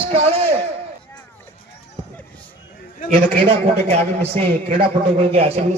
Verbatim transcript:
ಇದು ಕ್ರೀಡಾಕೂಟಕ್ಕೆ ಆಗಮಿಸಿ ಕ್ರೀಡಾಪಟುಗಳಿಗೆ ಆಶೀರ್ವದಿಸಿ